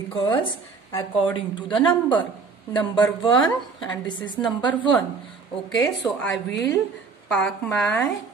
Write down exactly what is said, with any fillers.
Because according to the number, number one, and this is number one. Okay, so I will park my